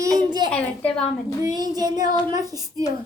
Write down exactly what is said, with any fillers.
Büyüyünce, evet devam edelim. Büyüyünce ne olmak istiyor?